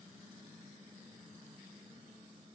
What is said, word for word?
(no speech)